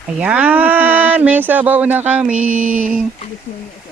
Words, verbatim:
Ayan, may sabaw na kami.